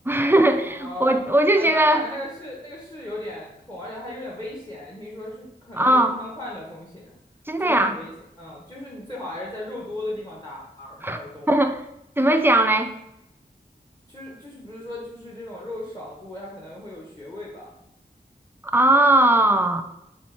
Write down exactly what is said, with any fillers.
我哦，我就觉得那那个是那个是有点痛，而且还有点危险，听说是可能会有啊，瘫痪的风险，真的呀，就很危险。嗯，就是你最好还是在肉多的地方打耳耳洞，怎么讲嘞？就是就是不是说就是这种肉少部位它可能会有穴位吧？哦。